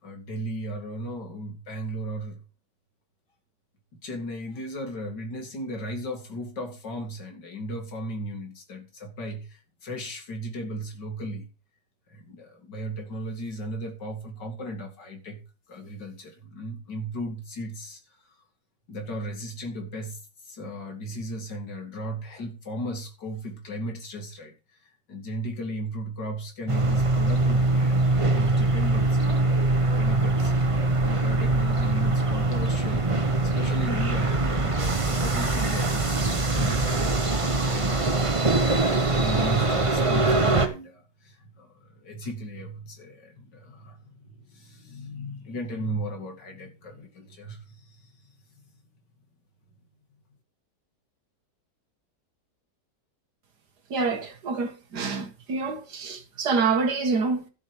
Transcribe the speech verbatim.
uh, Delhi or you know Bangalore or Chennai, these are uh, witnessing the rise of rooftop farms and indoor farming units that supply fresh vegetables locally. And uh, biotechnology is another powerful component of high-tech agriculture. Mm. Improved seeds that are resistant to pests, uh, diseases, and uh, drought help farmers cope with climate stress. Right, and genetically improved crops can increase productivity and reduce dependence on chemicals. Biotechnology remains controversial, especially in India, according to the and uh, uh, ethically, I would say. And uh, you can tell me more about high tech agriculture. Yeah, right. Okay. You know, so nowadays, you know,